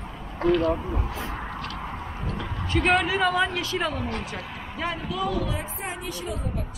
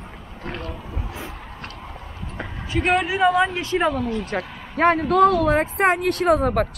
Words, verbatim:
Şu gördüğün alan yeşil alan olacak. Yani doğal olarak sen yeşil alana bakacaksın.